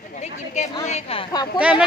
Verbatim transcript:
ได้กินแก้เมื่อยค่ะ